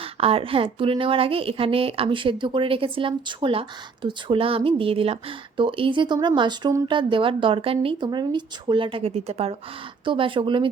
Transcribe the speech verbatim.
আর হ্যাঁ, তুলে নেওয়ার আগে এখানে আমি সেদ্ধ করে রেখেছিলাম ছোলা, তো ছোলা আমি দিয়ে দিলাম। তো এই যে তোমরা মাশরুমটা দেওয়ার দরকার নেই, তোমরা এমনি ছোলাটাকে দিতে পারো। তো ব্যাস ওগুলো আমি